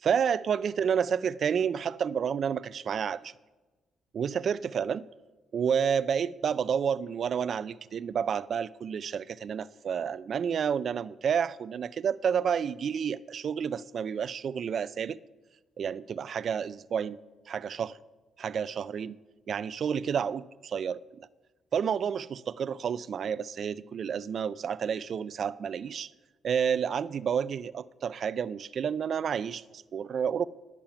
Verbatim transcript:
فاتوجهت إن أنا أسافر تاني حتى بالرغم إن أنا ما كانش معايا عقد شغل، وسافرت فعلًا، وبقيت بقى بادوّر من ورا وأنا على LinkedIn بابعت بقى لكل الشركات إن أنا في ألمانيا وإن أنا متاح وإن أنا كده، ابتدى بقى ييجي لي شغل بس ما بيبقاش شغل بقى ثابت، يعني بتبقى حاجة أسبوعين، حاجة شهر، حاجة شهرين، يعني شغل كده عقود قصيّرة كلّها. فالموضوع مش مستقر خالص معايا، بس هي دي كل الأزمة، وساعات ألاقي شغل ساعات ما ألاقيش. آآ ل عندي باواجه أكتر حاجة مشكلة إن أنا معييش باسبور أوروبي.